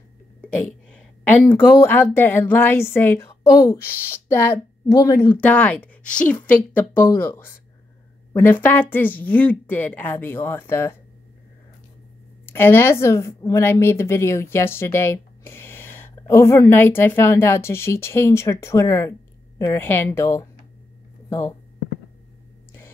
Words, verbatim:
and go out there and lie saying, oh, sh that woman who died, she faked the photos. When the fact is, you did, Abby Arthur. And as of when I made the video yesterday, overnight I found out that she changed her Twitter her handle. No.